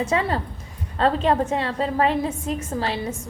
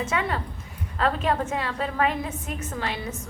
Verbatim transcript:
बचा ना। अब क्या बचा यहाँ पर माइनस सिक्स माइनस